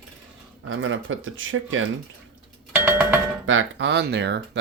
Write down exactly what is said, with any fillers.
I'm going to put the chicken back on there.